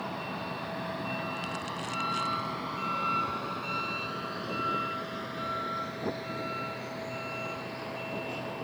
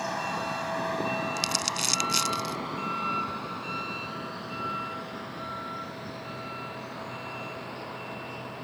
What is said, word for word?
(no speech)